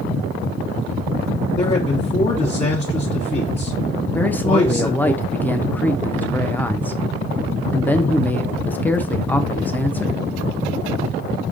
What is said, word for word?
There had been four disastrous defeats. Very slowly a light began to creep in his gray eyes, and then he made a scarcely obvious answer.